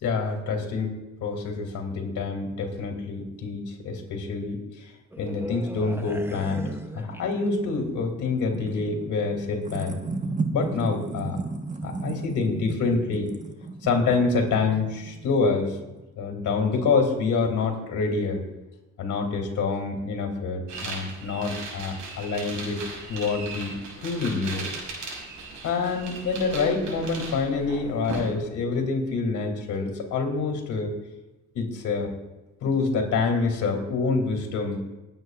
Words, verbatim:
Yeah, trusting process is something time definitely teach, especially when the things don't go planned. I used to uh, think a delay were setback, but now uh, I I see them differently. Sometimes a time slow us uh, down because we are not ready yet, uh, not uh, strong enough yet, and not uh, aligned with what we truly need. And when the right moment finally arrives, everything feels natural. It's almost uh, it's uh, proves the time is uh, own wisdom.